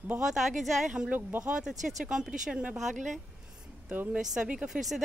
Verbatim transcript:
बहुत आगे जाए, हम लोग बहुत अच्छे अच्छे कंपटीशन में भाग लें। तो मैं सभी को फिर से